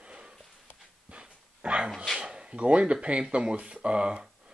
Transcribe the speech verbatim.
I was going to paint them with uh,